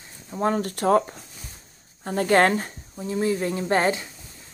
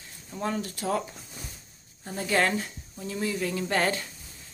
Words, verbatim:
and one on the top. And again, when you're moving in bed,